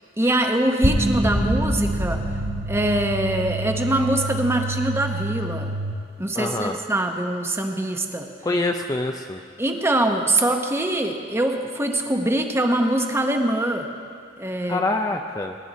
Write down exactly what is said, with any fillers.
E a, o ritmo da música é, é de uma música do Martinho da Vila. Não sei se você sabe, um sambista. Conheço, conheço. Então, só que eu fui descobrir que é uma música alemã. É... Caraca!